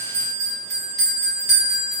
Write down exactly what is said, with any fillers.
(no speech)